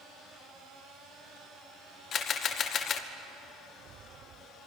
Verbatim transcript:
(no speech)